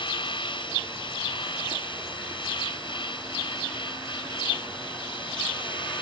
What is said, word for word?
(no speech)